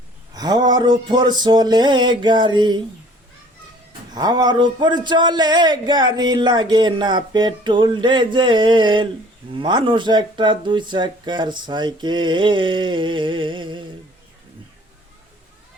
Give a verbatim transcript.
হাওয়ার উপর চলে গাড়ি, হাওয়ার উপর চলে গাড়ি, লাগে না পেট্রোল ডিজেল, মানুষ একটা দুই চাকার সাইকেল।